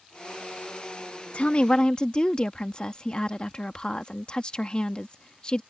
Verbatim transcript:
"Tell me what I am to do, dear Princess," he added after a pause, and touched her hand as she